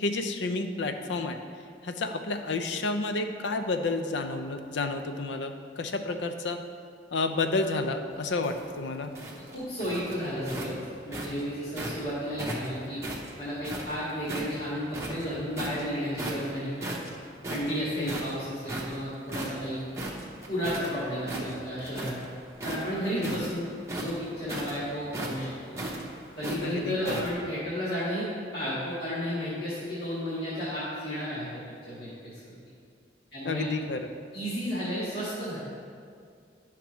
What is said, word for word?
हे जे streaming platform आहे, ह्याचा आपल्या आयुष्यामध्ये काय बदल जाणवलं जाणवतं तुम्हाला? कशा प्रकारचा अ, बदल झाला असं वाटतं तुम्हाला? खूप सोयीचं झालं सगळं. म्हणजे मी जसं सुरुवातीला सांगितलं, की मला काही फार वेगळे छान कपडे घालून बाहेर निघण्याची गरज नाही. थंडी असेल, पाऊस असेल किंवा थोडासा काही पुराचा प्रॉब्लेम असेल आपल्या शहरात, तर आपण घरीच बसून जो पिक्चर हवा आहे तो पाहू शकतो. कधी-कधी तर आपण थिएटरला जाणंही टाळतो, कारण हे नेमकेच की दोन महिन्याच्या आत येणार आहे तो पिक्चर नेमकेच. त्यामुळे अगदी खरं. ईझी झालंय, स्वस्त झालंय.